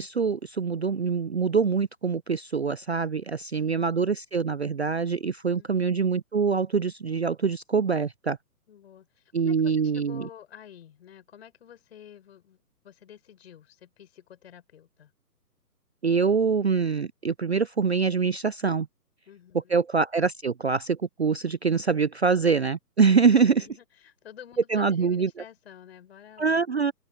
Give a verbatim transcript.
Isso isso mudou me mudou muito como pessoa, sabe, assim, me amadureceu na verdade e foi um caminho de muito autodes de autodescoberta. Boa. Como é que você E chegou aí, né, como é que você vo você decidiu ser psicoterapeuta? Eu, hum, eu primeiro formei em administração, porque é Uhum. o cla era assim, o clássico curso de quem não sabia o que fazer, né. Todo Você mundo tem uma gosta de dúvida administração, né, bora lá. aham.